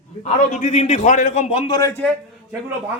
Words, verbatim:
আরো দুটি তিনটি ঘর এরকম বন্ধ রয়েছে, সেগুলো